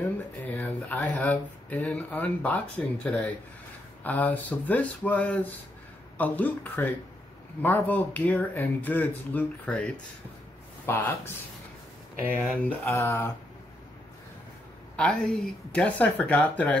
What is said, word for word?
And I have an unboxing today. Uh, so this was a Loot Crate, Marvel Gear and Goods Loot Crate box, and uh, I guess I forgot that I